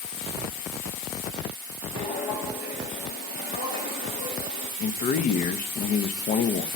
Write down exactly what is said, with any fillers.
In three years, when he was twenty-one.